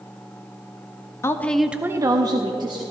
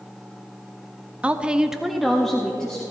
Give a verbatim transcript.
I'll pay you twenty dollars a week to